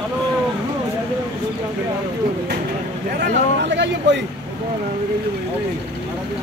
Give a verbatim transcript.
लगाइए कोई